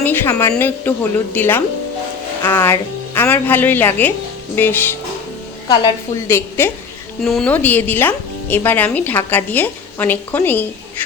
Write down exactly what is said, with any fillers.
আমি সামান্য একটু হলুদ দিলাম, আর আমার ভালোই লাগে, বেশ কালারফুল দেখতে। নুনও দিয়ে দিলাম। এবার আমি ঢাকা দিয়ে অনেকক্ষণ এই